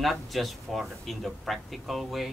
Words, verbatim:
not just for in the practical way,